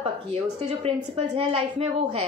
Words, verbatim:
पक्की है, उसके जो प्रिंसिपल्स हैं लाइफ में वो है।